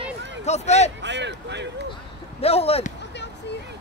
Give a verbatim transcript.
Ta spel! Ned Holland!